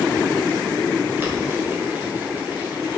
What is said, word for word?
(no speech)